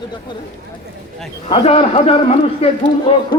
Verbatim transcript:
হাজার হাজার মানুষকে গুম ও